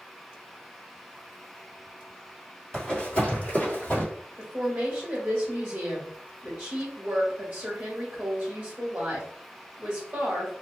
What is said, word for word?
The formation of this museum, the chief work of Sir Henry Cole's useful life, was far